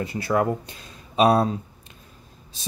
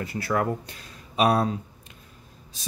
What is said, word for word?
travel. Um,